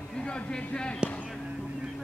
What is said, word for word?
You go, J J.